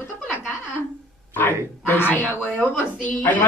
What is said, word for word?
Está por la cara. Ay, ay, a huevo, pues sí.